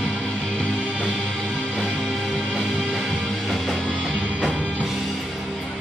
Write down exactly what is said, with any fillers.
(no speech)